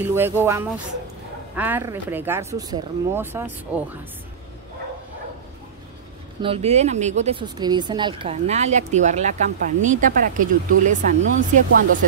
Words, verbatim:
Y luego vamos a refregar sus hermosas hojas. No olviden, amigos, de suscribirse al canal y activar la campanita para que YouTube les anuncie cuando se